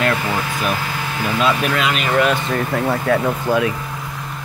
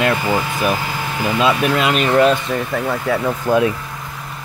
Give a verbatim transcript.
airport. So, you know, not been around any rust or anything like that, no flooding.